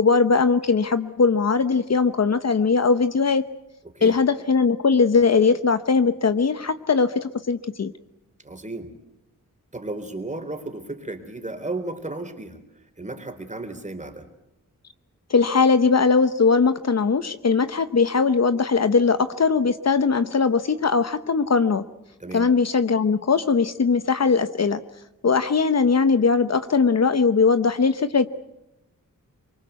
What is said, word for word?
الكبار بقى ممكن يحبوا المعارض اللي فيها مقارنات علمية أو فيديوهات، أوكي، الهدف هنا إن كل زائر يطلع فاهم التغيير حتى لو في تفاصيل كتير. عظيم. طب لو الزوار رفضوا فكرة جديدة أو ما اقتنعوش بيها، المتحف بيتعامل إزاي مع ده؟ في الحالة دي بقى لو الزوار ما اقتنعوش المتحف بيحاول يوضح الأدلة أكتر وبيستخدم أمثلة بسيطة أو حتى مقارنات، تمام، كمان بيشجع النقاش وبيسيب مساحة للأسئلة، وأحيانا يعني بيعرض أكتر من رأي وبيوضح ليه الفكرة.